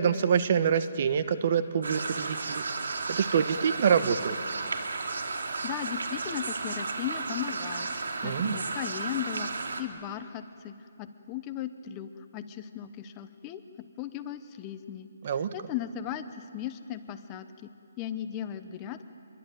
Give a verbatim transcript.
Рядом с овощами растения, которые отпугивают вредителей. Это что, действительно работает? Да, действительно, такие растения помогают. Например, М. календула и бархатцы отпугивают тлю, а чеснок и шалфей отпугивают слизней. А вот Это как. называется смешанные посадки, и они делают грядку